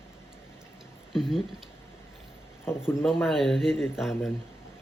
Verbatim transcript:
อือฮึขอบคุณมากๆเลยนะที่ติดตามมัน